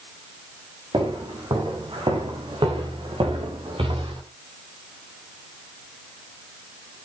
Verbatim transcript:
(no speech)